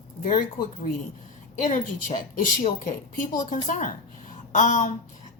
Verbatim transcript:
Very quick reading. Energy check. Is she okay? People are concerned. Um,